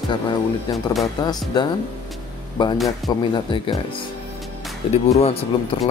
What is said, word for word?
karena unit yang terbatas dan banyak peminatnya guys. Jadi buruan sebelum terlambat.